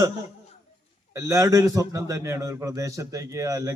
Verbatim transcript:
എല്ലാവരുടെയും ഒരു സ്വപ്നം തന്നെയാണ് ഒരു പ്രദേശത്തേക്ക് അല്ലെങ്കിൽ